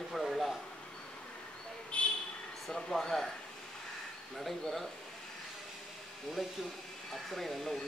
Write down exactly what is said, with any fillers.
திரைப்பட விழா சிறப்பாக நடைபெற உழைக்கும் அத்தனை நல்ல